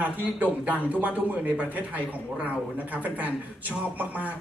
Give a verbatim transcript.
ที่โด่งดังทั่วบ้านทั่วเมืองในประเทศไทยของเรานะครับแฟนๆชอบมากๆ